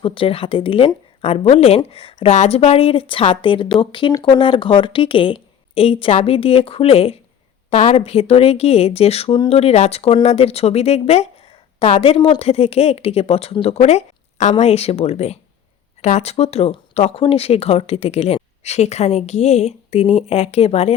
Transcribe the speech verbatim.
রাজপুত্রের হাতে দিলেন আর বললেন, রাজবাড়ির ছাদের দক্ষিণ কোণার ঘরটিকে এই চাবি দিয়ে খুলে তার ভেতরে গিয়ে যে সুন্দরী রাজকন্যাদের ছবি দেখবে তাদের মধ্যে থেকে একটিকে পছন্দ করে আমায় এসে বলবে। রাজপুত্র তখনই সেই ঘরটিতে গেলেন। সেখানে গিয়ে তিনি একেবারে